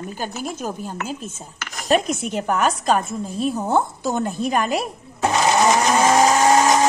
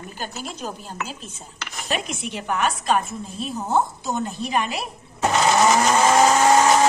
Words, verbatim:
शामिल कर देंगे जो भी हमने पीसा। अगर किसी के पास काजू नहीं हो तो नहीं डाले।